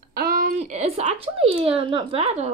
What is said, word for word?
Um, it's actually uh, not bad. I